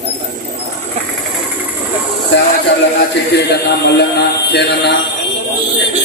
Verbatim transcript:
సేవాచారులన్న, చెట్టి అన్న, మల్లన్న, సేనన్న,